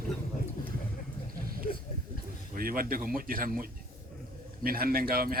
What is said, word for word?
o yi wadde ko moƴƴi tan moƴƴi min hannde ngawmi